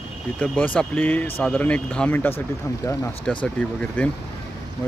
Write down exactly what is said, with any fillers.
इथं बस आपली साधारण एक दहा मिनटासाठी थांबत्या नाश्त्यासाठी वगैरे ते. मग